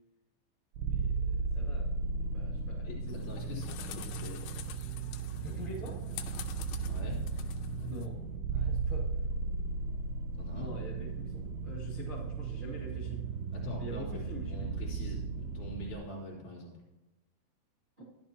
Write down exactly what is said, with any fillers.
Mais ça va, je sais pas. Et attends, est-ce que c'est tous les temps? Ouais. Non. Arrête pas. Attends, non, il y a des films qui sont. Euh, je sais pas, franchement, j'ai jamais réfléchi. Attends, il y a beaucoup de films. On précise ton meilleur Marvel par exemple.